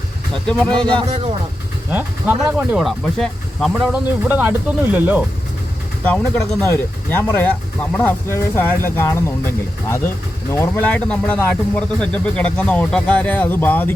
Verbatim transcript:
സത്യം പറഞ്ഞു കഴിഞ്ഞാൽ ഏഹ് നമ്മളൊക്കെ വണ്ടി ഓടാം. പക്ഷെ നമ്മുടെ അവിടെ ഒന്നും ഇവിടെ അടുത്തൊന്നും ഇല്ലല്ലോ ടൗണിൽ കിടക്കുന്നവർ. ഞാൻ പറയാം, നമ്മുടെ സബ്സ്ക്രൈബേഴ്സ് ആരെങ്കിലും കാണുന്നുണ്ടെങ്കിൽ അത് നോർമലായിട്ട് നമ്മുടെ നാട്ടിൻപുറത്തെ സെറ്റപ്പിൽ കിടക്കുന്ന ഓട്ടോക്കാരെ അത് ബാധിക്കും.